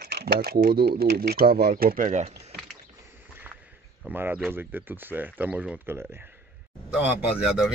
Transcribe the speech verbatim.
da cor do, do, do cavalo que eu vou pegar. Tomara a Deus aí que dê tudo certo. Tamo junto, galera. Então, rapaziada,